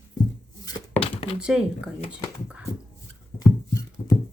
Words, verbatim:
유제일까 유지유가.